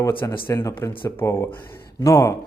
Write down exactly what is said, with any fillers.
це не сильно принципово. Но